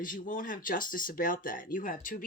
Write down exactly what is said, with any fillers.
You won't have justice about that. You have to be